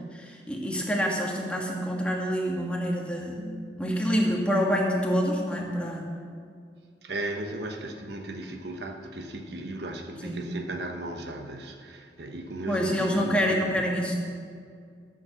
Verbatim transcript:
E, e se calhar se eles tentassem encontrar ali uma maneira de um equilíbrio para o bem de todos, não é? Para... É, mas eu acho que eles têm muita dificuldade, porque esse equilíbrio acho que implica sempre andar de mãos dadas. E como pois, eles, e eles não querem, não querem isso.